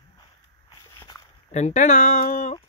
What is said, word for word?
ton टना